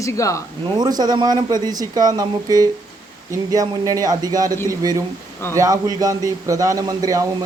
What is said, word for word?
നൂറ് ശതമാനം പ്രതീക്ഷിക്കാം നമുക്ക് ഇന്ത്യ മുന്നണി അധികാരത്തിൽ വരും, രാഹുൽ ഗാന്ധി പ്രധാനമന്ത്രി ആവും.